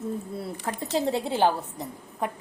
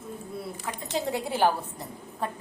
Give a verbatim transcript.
కట్టు చెంగు దగ్గర ఇలా వస్తుందండి. కట్టు